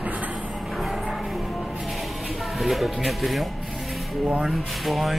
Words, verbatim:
இதில் பார்த்தீங்கன்னா தெரியும் ஒன் பாயிண்ட்